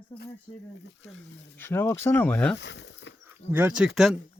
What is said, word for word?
Her şeye benzeteceğim bunları. Şuna baksana ama ya. Gerçekten